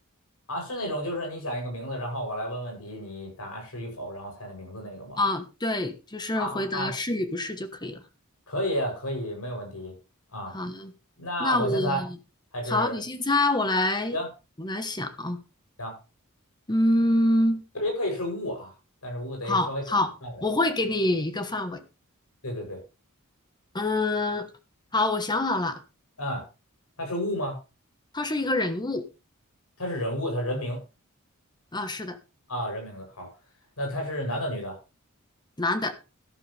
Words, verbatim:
啊，是那种就是你想一个名字，然后我来问问题，你答是与否，然后猜那名字那个吗？啊，对，就是回答啊啊，是与不是就可以了。可以啊，可以，没有问题好，啊。那我那我先猜，还好，你是先猜，我来行我来想啊。行，嗯，也可以是物啊，但是物得稍微小一好好，我点。会给你一个范围。对对对，嗯，好，我想好了，嗯，它是物吗？他是一个人物它是人物，它人名啊，是的，啊，人名的好。那他是男的女的？男的，